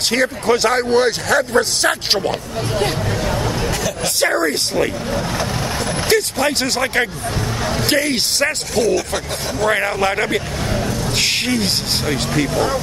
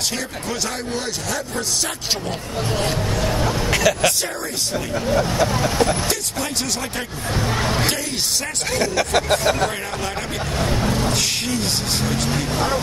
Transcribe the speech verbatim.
Here because I was heterosexual. Seriously. This place is like a gay cesspool for crying out loud. I mean, Jesus, these people.